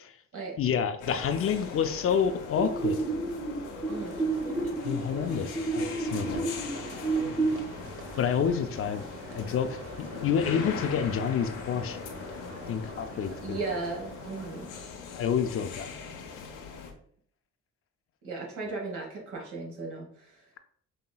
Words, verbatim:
Yeah, the handling was so awkward. It was horrendous. Uh, It's not very fun. But I always would drive. I drove. You were able to get Johnny's Porsche, I think, halfway through. Yeah. Mm. I always drove that. Yeah, I tried driving that, I kept crashing, so no.